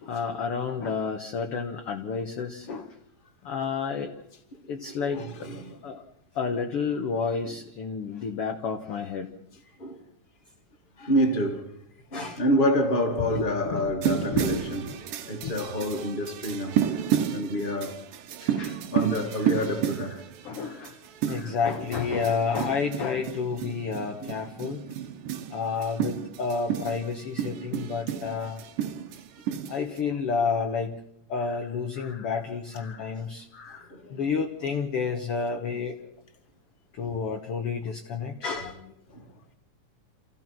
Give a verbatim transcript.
uh, around uh, certain advices. Uh, it's like a, a little voice in the back of my head. Me too. And what about all the uh, data collection? It's a whole industry now, and we are on the uh, we are the product. Exactly. Uh, I try to be uh, careful uh, with uh, privacy setting, but uh, I feel uh, like uh, losing battle sometimes. Do you think there's a way to uh, truly disconnect?